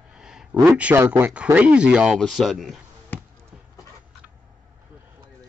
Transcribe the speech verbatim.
Root Shark went crazy all of a sudden.